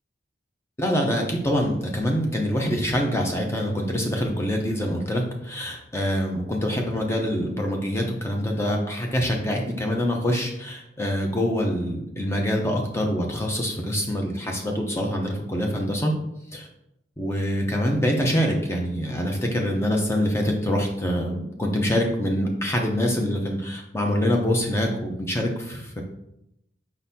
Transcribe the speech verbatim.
لا، لا، ده أكيد طبعًا، ده كمان كان الواحد اتشجّع ساعتها، أنا كنت لسه داخل الكلية جديد زي ما قُلت لك، آآ، وكنت باحب مجال البرمجيات والكلام ده، ده حاجة شجّعتني كمان إن أنا أخُش آآ، جوّه ال المجال ده أكتر وأتخصص في قسم الحاسبات واتصالات عندنا في الكلية في هندسة، وكمان بقيت أشارك، يعني أنا أفتكر إن أنا السنة اللي فاتت رُحت كنت مشارك من أحد الناس اللي كان معمول لنا بوث هناك وبنشارك في